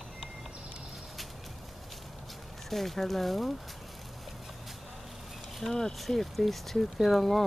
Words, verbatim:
Say hello. Now let's see if these two get along.